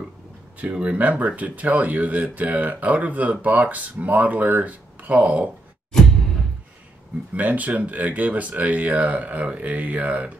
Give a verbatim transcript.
to remember to tell you that uh, out-of-the-box modeler Paul mentioned, uh, gave us a, uh, a, a uh,